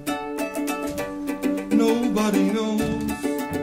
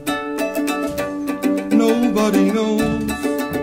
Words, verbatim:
Nobody knows